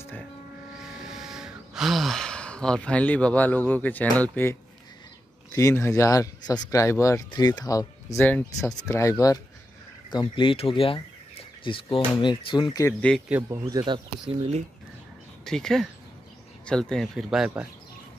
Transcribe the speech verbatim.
है। हाँ, और फाइनली बाबा लोगों के चैनल पे तीन हज़ार subscriber three thousand subscriber complete हो गया, जिसको हमें सुन के देख के बहुत ज़्यादा खुशी मिली। ठीक है, चलते हैं फिर, बाय बाय।